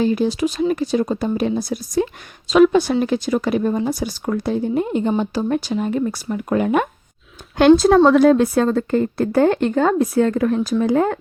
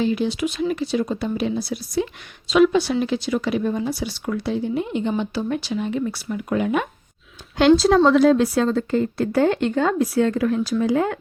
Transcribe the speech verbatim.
ಹಿಡಿಯಷ್ಟು ಸಣ್ಣಕ್ಕೆ ಹೆಚ್ಚಿರೋ ಕೊತ್ತಂಬರಿಯನ್ನು ಸೇರಿಸಿ ಸ್ವಲ್ಪ ಸಣ್ಣಕ್ಕೆ ಹೆಚ್ಚಿರೋ ಕರಿಬೇವನ್ನು ಸೇರಿಸ್ಕೊಳ್ತಾ ಇದ್ದೀನಿ. ಈಗ ಮತ್ತೊಮ್ಮೆ ಚೆನ್ನಾಗಿ ಮಿಕ್ಸ್ ಮಾಡ್ಕೊಳ್ಳೋಣ. ಹೆಂಚಿನ ಮೊದಲೇ ಬಿಸಿಯಾಗೋದಕ್ಕೆ ಇಟ್ಟಿದ್ದೆ. ಈಗ ಬಿಸಿಯಾಗಿರೋ ಹೆಂಚು ಮೇಲೆ